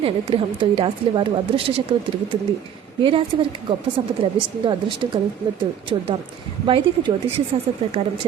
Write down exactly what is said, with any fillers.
అనుగ్రహంతో ఈ రాశుల వారు అదృష్ట చక్రం తిరుగుతుంది. ఏ రాశి వారికి గొప్ప సంపద లభిస్తుందో, అదృష్టం కలుగుతుందో చూద్దాం. వైదిక జ్యోతిష శాస్త్రం ప్రకారం